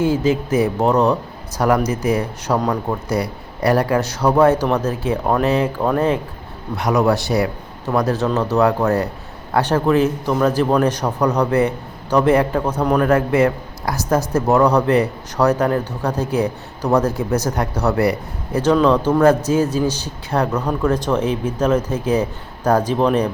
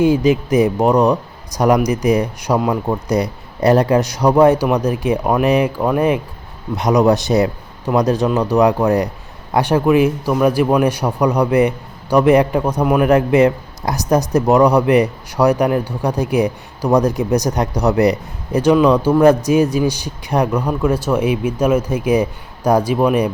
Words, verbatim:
দেখতে বড়, সালাম দিতে, সম্মান করতে। এলাকার সবাই তোমাদেরকে অনেক অনেক ভালোবাসে, তোমাদের জন্য দোয়া করে। আশা করি তোমরা জীবনে সফল হবে। তবে একটা কথা মনে রাখবে, আস্তে আস্তে বড় হবে, শয়তানের ধোঁকা থেকে তোমাদেরকে বেঁচে থাকতে হবে। এজন্য তোমরা যে জিনিস শিক্ষা গ্রহণ করেছো এই বিদ্যালয় থেকে, তা জীবনে